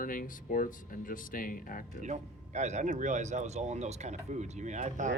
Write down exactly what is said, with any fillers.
learning, sports, and just staying active. You know, guys, I didn't realize that was all in those kind of foods. You mean I thought